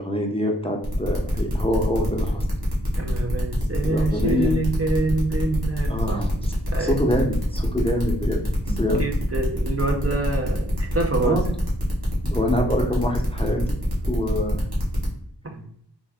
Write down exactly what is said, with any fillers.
الأغنية دي بتاعت هو هو تامر حسني. ما بنساش اللي كان بينا. اه صوته جامد صوته جامد بجد جدا. الواد ده اختفى برضه. وانا هبقى رقم واحد في حياتي و